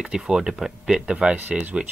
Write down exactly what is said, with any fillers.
sixty-four bit devices which